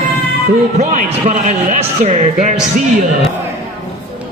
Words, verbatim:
Two points para kay Lester Garcia.